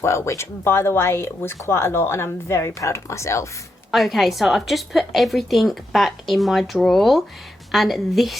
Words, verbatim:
well, which by the way was quite a lot, and I'm very proud of myself. Okay, so I've just put everything back in my drawer, and this